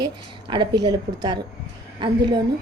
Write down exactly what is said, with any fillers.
ఆడపిల్లలు పుడతారు. అందులోనూ